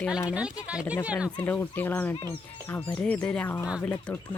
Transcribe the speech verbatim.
കുട്ടികളാണ്, ഏട്ടൻ്റെ ഫ്രണ്ട്സിൻ്റെ കുട്ടികളാണ് കേട്ടോ. അവർ ഇത് രാവിലെ തൊട്ട്